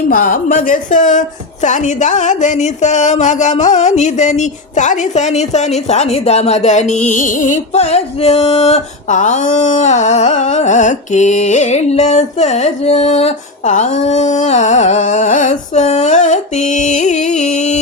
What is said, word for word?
మా మగస సని దాదని స మగమ నిదని సని సని సని సని దమదని పర ఆ కేళ సర ఆ సతీ